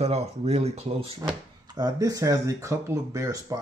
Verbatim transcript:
cut off really closely. Uh, this has a couple of bare spots.